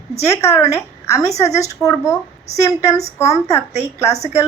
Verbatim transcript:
যে কারণে আমি সাজেস্ট করব সিমটমস কম থাকতেই ক্লাসিক্যাল